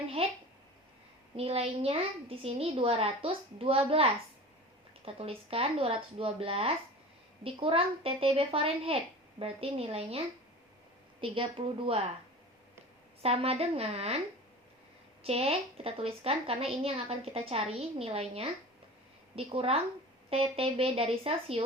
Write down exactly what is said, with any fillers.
head nilainya di sini dua ratus dua belas. Kita tuliskan dua ratus dua belas dikurang T T B Fahrenheit, berarti nilainya tiga puluh dua. Sama dengan C, kita tuliskan karena ini yang akan kita cari nilainya, dikurang T T B dari Celsius.